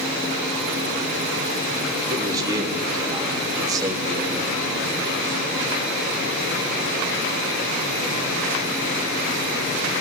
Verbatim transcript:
It was you. It saved you.